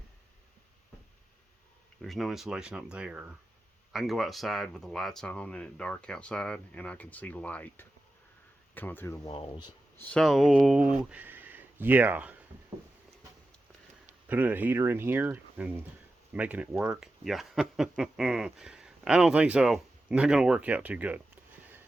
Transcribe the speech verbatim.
There's no insulation up there. I can go outside with the lights on and it's dark outside, and I can see light coming through the walls. So, yeah. Putting a heater in here and making it work, yeah. I don't think so. Not going to work out too good.